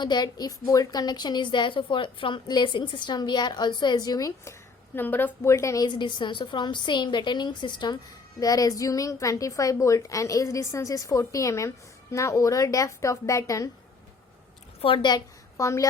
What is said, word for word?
that if bolt connection is there, so for from lacing system we are also assuming number of bolt and edge distance. So from same battening system we are assuming twenty-five bolt and edge distance is forty millimeters. Now overall depth of batten, for that formula